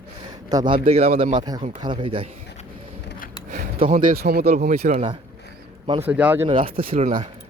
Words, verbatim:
তা ভাবতে গেলে আমাদের মাথা এখন খারাপ হয়ে যায়। তখন তো সমতল ভূমি ছিল না, মানুষের যাওয়ার জন্য রাস্তা ছিল না।